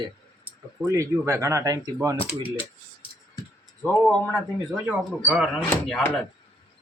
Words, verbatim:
ખુલી ગયું ભાઈ, ઘણા ટાઈમથી બંધ હતું. એટલે જોવો હમણાં તમે જોજો આપણું ઘર રંગની હાલત.